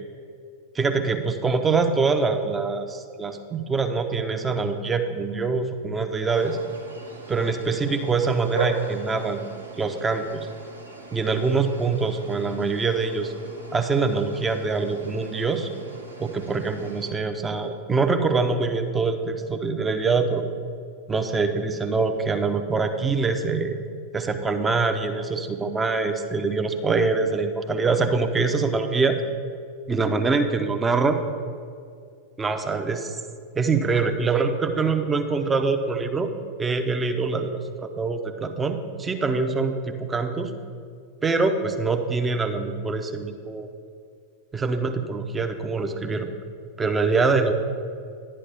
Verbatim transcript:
Fíjate que, pues, como todas, todas la- las, las culturas, ¿no? Tienen esa analogía con un dios o con unas deidades, pero en específico esa manera en que narran los cantos, y en algunos puntos, o en la mayoría de ellos, hacen la analogía de algo como un dios, o que, por ejemplo, no sé, o sea, no recordando muy bien todo el texto de, de la Ilíada, pero no sé, que dice, no, que a lo mejor Aquiles eh, se acercó al mar y en eso su mamá este, le dio los poderes de la inmortalidad, o sea, como que esa es analogía y la manera en que lo narra, no, o sea, es, es increíble. Y la verdad creo que no, no he encontrado otro libro. He, he leído la de los tratados de Platón. Sí, también son tipo cantos, pero pues no tienen a lo mejor ese mismo, esa misma tipología de cómo lo escribieron. Pero la Ilíada y la